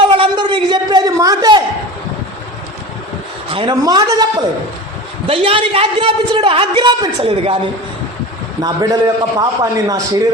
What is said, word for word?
వాళ్ళందరూ మీకు చెప్పేది మాటే, ఆయన మాట చెప్పలేదు. దయ్యానికి ఆజ్ఞాపించలేడు, ఆజ్ఞాపించలేదు. కానీ నా బిడ్డల యొక్క పాపాన్ని నా శరీరం